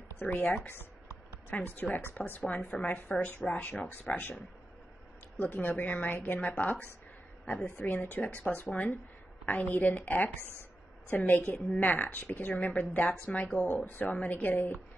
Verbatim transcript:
three x times two x plus one for my first rational expression. Looking over here in my, again, my box, I have the three and the two x plus one. I need an x to make it match, because remember, that's my goal. So I'm going to get a